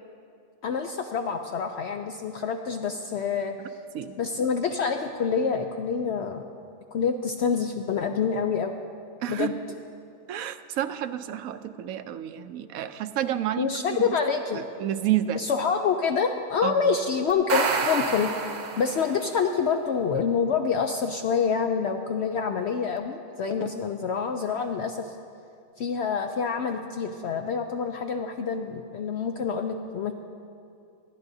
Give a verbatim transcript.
انا لسه في رابعه بصراحه، يعني لسه ما اتخرجتش، بس سي. بس ما اكدبش عليك، الكليه الكليه الكليه بتستنزف البني ادمين قوي قوي بجد. بس انا بحب بصراحه وقت الكليه قوي، يعني حاسه جمعني مش هكدب عليكي، لذيذه الصحاب وكده. اه اه ماشي، ممكن ممكن بس ما اكدبش عليكي برضو الموضوع بيأثر شويه، يعني لو كليه عمليه قوي زي مثلا زراعه زراعه للاسف فيها فيها عمل كتير، فده يعتبر الحاجه الوحيده اللي ممكن اقول لك